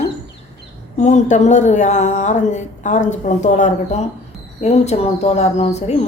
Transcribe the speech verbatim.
மூணு tumbler orange orange பழம் தோலாக இருக்கட்டும், எலுமிச்சம்பழம் தோலாக இருந்தாலும் சரி,